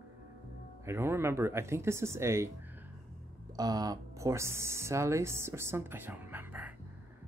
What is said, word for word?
I don't remember. I think this is a uh, Porcelace or something. I don't remember.